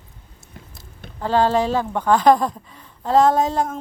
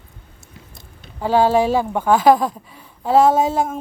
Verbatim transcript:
Alalay lang, baka alalay lang ang